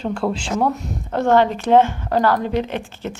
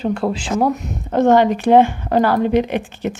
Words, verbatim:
kavuşumu özellikle önemli bir etki getiriyor.